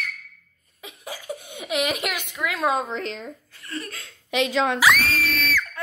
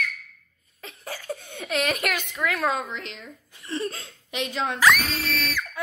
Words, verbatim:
And here's Screamer over here. Hey, John.